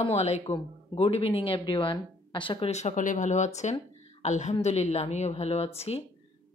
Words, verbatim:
আসসালামুআলাইকুম good evening everyone. আশা করি সকলে ভালো আছেন। আলহামদুলিল্লাহ আমিও ভালো আছি।